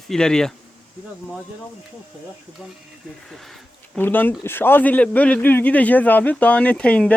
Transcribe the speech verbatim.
ileriye. Biraz maceralı bir şey olsa ya şuradan göksek. Buradan az ile böyle düz gideceğiz abi. Dağın eteğinde.